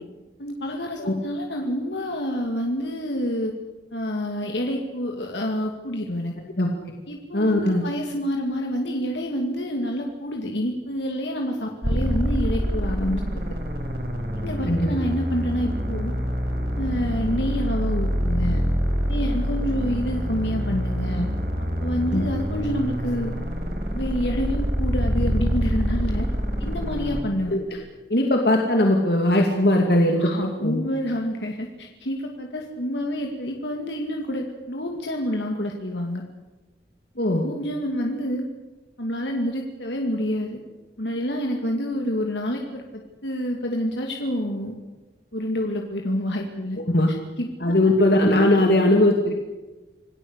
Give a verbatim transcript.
அந்த பலகாரம் சாப்பிட்டனால நான் ரொம்ப வந்து அ எடை கூ அ கூடிரும் எனக்கு அதிகமாயிடும். இப்போ ம், வந்து ம். வயசு மாற மாற வந்து எடை வந்து நல்லா கூடுது. இனிப்புகள்லயே நம்ம சாப்பிட்டாலே வந்து எடை கூட ஆரம்பிச்சுருது. அப்படிங்கிற பட்சத்தில கண்டிப்பா. நான் என்ன பண்றேன்னா இப்போ, அ நெய் அளவா ஊத்துங்க. நெய் கொஞ்சம் இது கம்மியா பண்ணுங்க. அப்ப வந்து ம். அது கொஞ்சம் நம்மளுக்கு வே எடையும் கூடாது அப்படிங்கிறதுனால இந்த மாரியா பண்ணுவேன். இனிப்ப பார்த்தா நமக்கு வாய் சும்மா இருக்காது. எடுத்து போட தோணும். உண்மதாங்க. இப்ப பார்த்தா சும்மாவே இருக்கு. இப்ப வந்து இன்னும் கூட இப்ப குலோப் ஜாமுன்லாம் கூட செய்வாங்க. ஓ! குலோப் ஜாமுன் வந்து நம்மளால நிறுத்தவே முடியாது. முன்னாடிலாம் எனக்கு வந்து ஒரு ஒரு நாளைக்கு ஒரு பத்து, பதினைந்தாச்சும் உருண்ட உள்ள போயிடும் வாய்க்குள்ள. ஆமா. அது இப்பலாம் உண்மதான். பார்த்தீங்கன்னா நானும் அதை அனுபவிச்சிருக்கேன்.